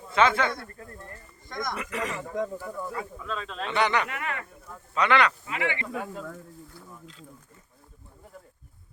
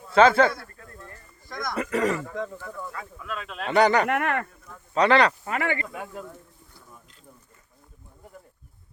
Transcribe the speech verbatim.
sir sir అన్నా అన్నా అన్నా